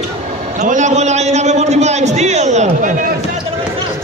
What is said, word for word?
Bola-bola yang kami berdua still.